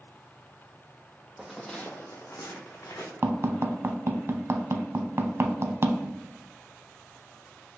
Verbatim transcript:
(no speech)